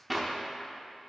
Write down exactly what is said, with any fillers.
(no speech)